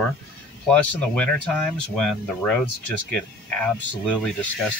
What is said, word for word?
Plus, in the winter times when the roads just get absolutely disgusting.